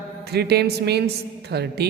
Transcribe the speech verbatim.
three times means thirty.